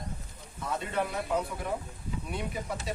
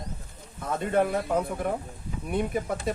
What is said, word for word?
आदि डालना है पाँच सौ ग्राम, नीम के पत्ते